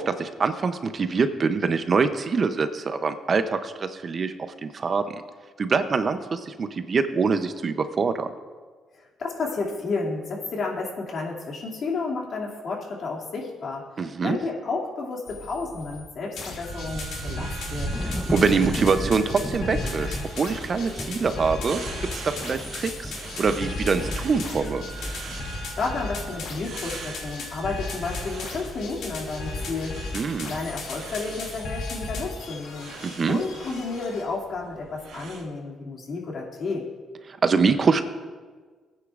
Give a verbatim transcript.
dass ich anfangs motiviert bin, wenn ich neue Ziele setze, aber im Alltagsstress verliere ich oft den Faden. Wie bleibt man langfristig motiviert, ohne sich zu überfordern? Das passiert vielen. Setz dir da am besten kleine Zwischenziele und mach deine Fortschritte auch sichtbar. Nenn Mhm. dir auch bewusste Pausen, damit Selbstverbesserung nicht zur Last wird. Und wenn die Motivation trotzdem weg ist, obwohl ich kleine Ziele habe, gibt es da vielleicht Tricks oder wie ich wieder ins Tun komme? Starte am besten mit Mikroschritten. Arbeite zum Beispiel nur fünf Minuten an deinem Ziel. Hm. Kleine Erfolgserlebnisse helfen, wieder loszulegen. Mhm. Und kombiniere die Aufgaben mit etwas Angenehmem wie Musik oder Tee. Also Mikrosch